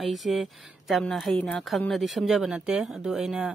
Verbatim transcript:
ꯑꯩꯁꯦ ꯌꯥꯝꯅ ꯍꯩꯅ ꯈꯪꯅꯗꯤ ꯁꯦꯝꯖꯕ ꯅꯠꯇꯦ ꯑꯗꯨ ꯑꯩꯅ